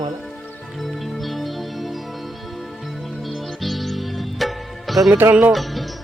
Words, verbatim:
तर मित्रांनो